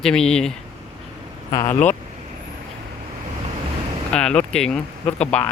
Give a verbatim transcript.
จะมีรถรถเก๋งรถกระบะ